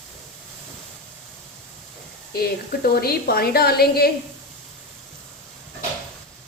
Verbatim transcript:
एक कटोरी पानी डाल लेंगे।